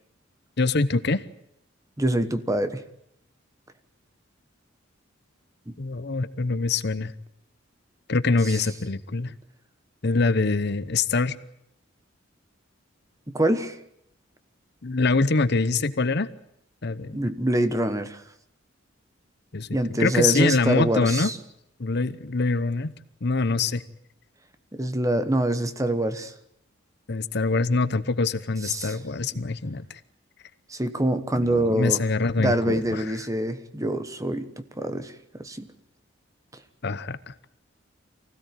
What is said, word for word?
¿Yo soy tu qué? Yo soy tu padre. No, no me suena. Creo que no vi esa película. Es la de Star. ¿Cuál? La última que dijiste, ¿cuál era? La de Bl- Blade Runner. Yo Y soy tu- Creo antes que de sí, eso en la Star moto, ¿no? Wars. Blade, Blade Runner. No, no sé. Es la... No, es Star Wars. De Star Wars. No, tampoco soy fan de Star Wars, imagínate. Sí, como Me has cuando agarrado en Darth curva. Vader dice, yo soy tu padre. Así. Ajá.